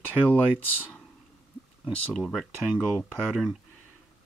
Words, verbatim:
tail lights. Nice little rectangle pattern.